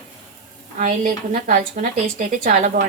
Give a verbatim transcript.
Oil లేకుండా కాల్చుకున్న taste అయితే చాలా బాగుంటుంది.